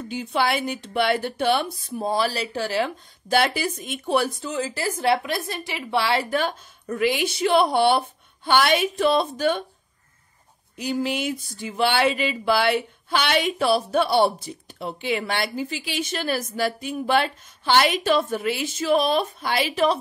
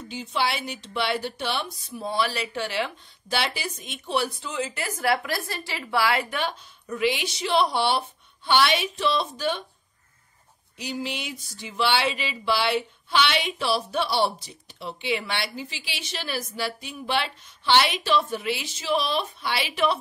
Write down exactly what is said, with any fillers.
define it by the term small letter m, that is equals to, it is represented by the ratio of height of the image divided by height of the object. Okay, magnification is nothing but height of the ratio of height of